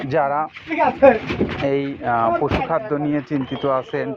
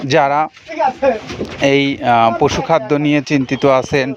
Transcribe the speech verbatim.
যারা এই পশু খাদ্য নিয়ে চিন্তিত আছেন